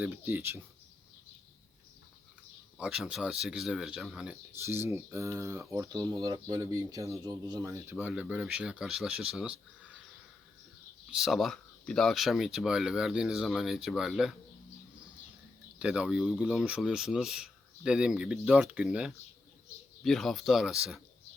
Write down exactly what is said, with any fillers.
bittiği için akşam saat sekizde vereceğim. Hani sizin e, ortalama olarak böyle bir imkanınız olduğu zaman itibariyle böyle bir şeyle karşılaşırsanız bir sabah bir de akşam itibariyle verdiğiniz zaman itibariyle tedaviyi uygulamış oluyorsunuz. Dediğim gibi dört günde bir hafta arası